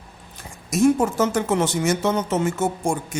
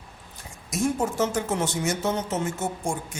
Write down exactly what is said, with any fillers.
Es importante el conocimiento anatómico porque